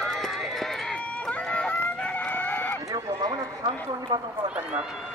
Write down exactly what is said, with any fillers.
いよいよ間もなく山頂にバトンが渡ります。